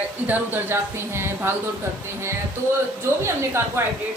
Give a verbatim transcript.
इधर उधर जाते हैं, भाग दौड़ करते हैं, तो जो भी हमने कार्बोहाइड्रेट